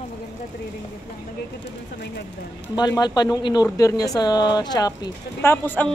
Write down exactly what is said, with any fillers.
Maganda trading gift lang. Lagay ko ito dun sa may hagdan. Mahal-mahal pa nung in-order niya sa Shopee. Tapos ang